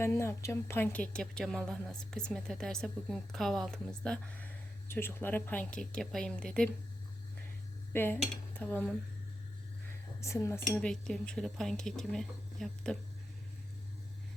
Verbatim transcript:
Ben ne yapacağım? Pankek yapacağım Allah nasip kısmet ederse. Bugün kahvaltımızda çocuklara pankek yapayım dedim. Ve tavamın ısınmasını bekliyorum. Şöyle pankekimi yaptım.